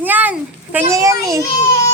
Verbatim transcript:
Yan, kanya yan eh.